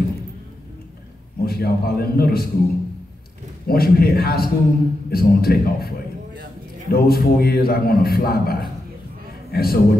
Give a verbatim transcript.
Most of y'all probably in middle school. Once you hit high school, it's going to take off for you. Those four years are going to fly by. And so what